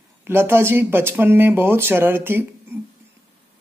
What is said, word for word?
लता जी बचपन में बहुत शरारती